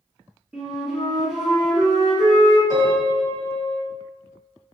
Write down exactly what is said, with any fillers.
(no speech)